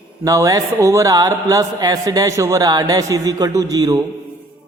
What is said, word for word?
Now S over R plus S dash over R dash is equal to zero.